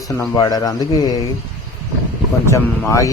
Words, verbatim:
సున్నం వాడారు, అందుకే కొంచెం ఆగి